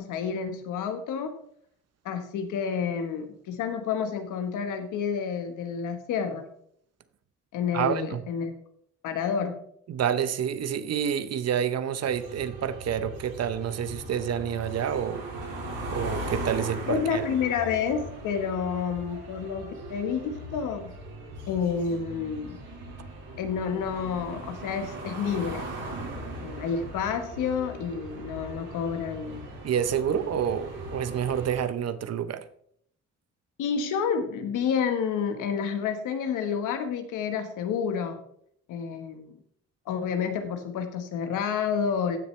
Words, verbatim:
a ir en su auto, así que quizás nos podemos encontrar al pie de, de la sierra, en Ah, el, bueno. en el parador. Dale, sí, sí. Y, y ya digamos ahí el parqueadero, ¿qué tal? No sé si ustedes ya han ido allá o, o qué tal es el Es la parqueadero. primera vez, pero por lo que he visto, eh, eh, no, no, o sea, es, es libre. Hay espacio y no, no cobran. ¿Y es seguro o, o es mejor dejarlo en otro lugar? Y yo vi en, en las reseñas del lugar, vi que era seguro. Eh, obviamente, por supuesto, cerrado,